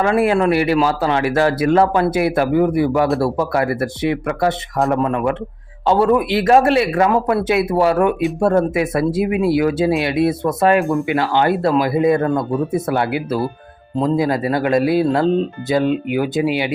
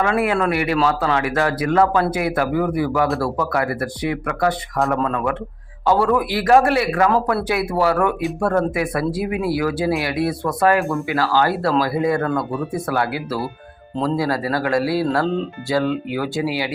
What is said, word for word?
ಚಾಲನೆಯನ್ನು ನೀಡಿ ಮಾತನಾಡಿದ ಜಿಲ್ಲಾ ಪಂಚಾಯತ್ ಅಭಿವೃದ್ಧಿ ವಿಭಾಗದ ಉಪ ಕಾರ್ಯದರ್ಶಿ ಪ್ರಕಾಶ್ ಹಾಲಮ್ಮನವರು ಅವರು ಈಗಾಗಲೇ ಗ್ರಾಮ ಪಂಚಾಯತ್ ವಾರು ಇಬ್ಬರಂತೆ ಸಂಜೀವಿನಿ ಯೋಜನೆಯಡಿ ಸ್ವಸಹಾಯ ಗುಂಪಿನ ಆಯ್ದ ಮಹಿಳೆಯರನ್ನು ಗುರುತಿಸಲಾಗಿದ್ದು ಮುಂದಿನ ದಿನಗಳಲ್ಲಿ ನಲ್ ಜಲ್ ಯೋಜನೆಯಡಿ